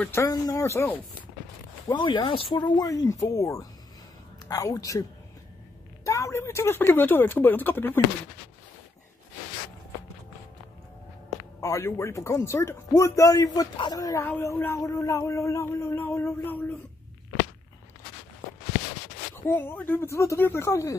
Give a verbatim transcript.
Return ourselves. Well, yeah, that's what we're waiting for. Ouch. Are you ready for concert? Would that even... Oh,